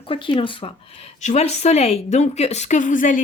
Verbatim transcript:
quoi qu'il en soit. Je vois le soleil, donc ce que vous allez